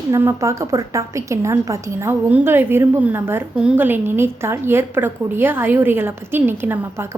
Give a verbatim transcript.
நம்ம பார்க்க போகிற டாபிக் என்னன்னு பார்த்தீங்கன்னா, உங்களை விரும்பும் நபர் உங்களை நினைத்தால் ஏற்படக்கூடிய அறிகுறிகளை பற்றி இன்றைக்கி நம்ம பார்க்க